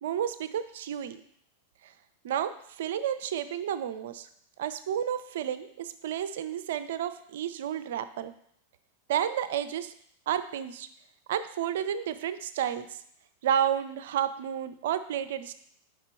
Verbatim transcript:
Momos become chewy. Now, filling and shaping the momos. A spoon of filling is placed in the center of each rolled wrapper. Then the edges are pinched and folded in different styles round, half moon, or plated.